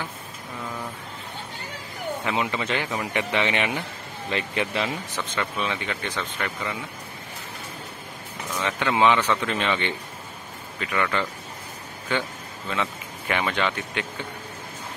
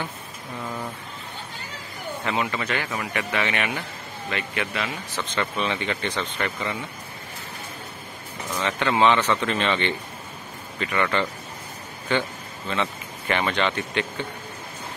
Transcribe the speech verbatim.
හැමෝටම ජය. කමෙන්ට් එකක් දාගෙන යන්න, ලයික් එකක් දාන්න, සබ්ස්ක්‍රයිබ් කරලා නැති කට්ටිය සබ්ස්ක්‍රයිබ් කරන්න. ඇත්තට මාර සතුටුයි මේ වගේ පිටරටක වෙනත් කෑම ජාතිත් එක්ක